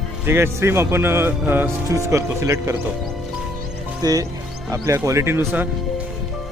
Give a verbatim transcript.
जे काही स्ट्रीम आपण चूज करतो, सिलेक्ट करतो ते आपल्या क्वालिटीनुसार